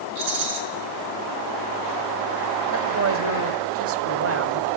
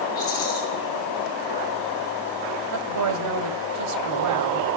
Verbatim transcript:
Otherwise, I would just go around.